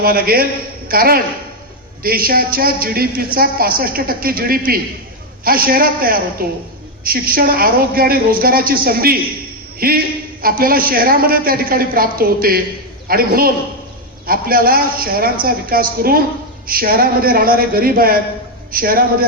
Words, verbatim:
लागेल, कारण देशाच्या जीडीपीचा पासष्ट टक्के जीडीपी हा शहरात तयार होतो. शिक्षण, आरोग्य आणि रोजगाराची संधी ही आपल्याला शहरामध्ये त्या ठिकाणी प्राप्त होते आणि म्हणून आपल्याला शहरांचा विकास करून शहरामध्ये राहणारे गरीब आहेत, शहरामध्ये